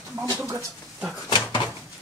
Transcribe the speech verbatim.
Мама, другаться. Так.